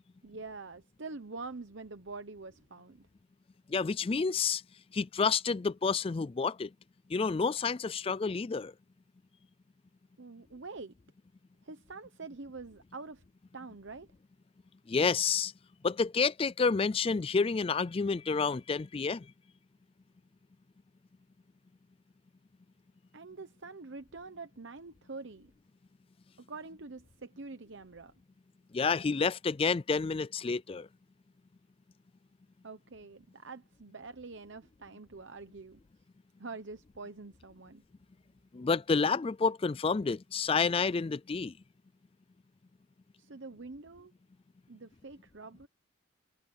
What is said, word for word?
Yeah, still worms when the body was found. Yeah, which means he trusted the person who bought it. You know, no signs of struggle either. W- Wait, his son said he was out of town, right? Yes, but the caretaker mentioned hearing an argument around ten p m. And the son returned at nine thirty, according to the security camera. Yeah, he left again ten minutes later. Okay, that's barely enough time to argue or just poison someone. But the lab report confirmed it cyanide in the tea. So the window, the fake rubber.